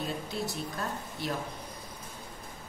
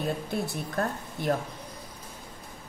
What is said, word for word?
व्यक्ति जी का य।